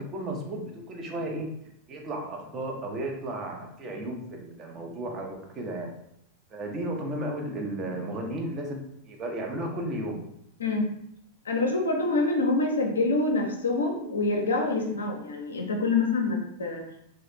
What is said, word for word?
يكون مضبوط بدون كل شوية إيه، يطلع أخطاء أو يطلع في عيوب في الموضوع أو كده يعني. فدي نقطة مهمة أوي المغنيين لازم يبقى يعملوها كل يوم. إمم. أنا باشوف برضه مهم إن هم يسجّلوا نَفْسهم ويرجعوا يسمعوا، يعني أنت كل مثلًا ما ت